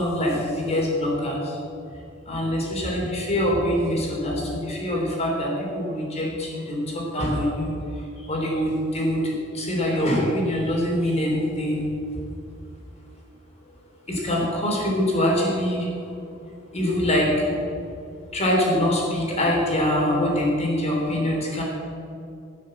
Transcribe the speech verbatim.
of like the biggest blockers, and especially the fear of being misunderstood, the fear of the fact that people will reject you, they will talk down on you, or they would they would say that your opinion doesn't mean anything. It can cause people to actually even like try to not speak out their what they think their opinions can